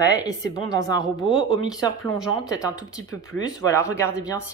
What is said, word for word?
Et c'est bon dans un robot. Au mixeur plongeant, peut-être un tout petit peu plus. Voilà, regardez bien si